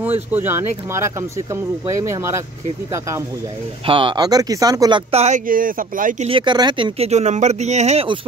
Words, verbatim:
इसको जाने कि हमारा कम से कम रुपए में हमारा खेती का काम हो जाएगा। हाँ, अगर किसान को लगता है कि सप्लाई के लिए कर रहे हैं तो इनके जो नंबर दिए हैं उस